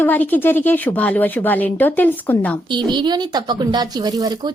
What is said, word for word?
వారికి జరిగే శుభాలు అశుభాలేంటో తెలుసుకుందాం. ఈ వీడియోని తప్పకుండా చివరి వరకు